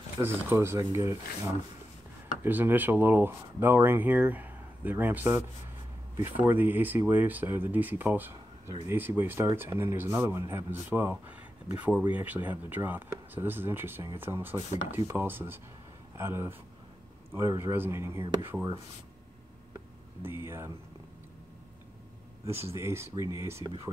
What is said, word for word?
This is as close as I can get it. Um, there's an initial little bell ring here that ramps up before the A C waves, or the D C pulse, or the A C wave starts, and then there's another one that happens as well before we actually have the drop. So this is interesting. It's almost like we get two pulses out of whatever's resonating here before the um, this is the A C, reading the A C before